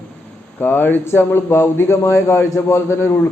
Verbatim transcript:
കാഴ്ച നമ്മൾ ഭൗതികമായ കാഴ്ച പോലെ തന്നെ ഒരു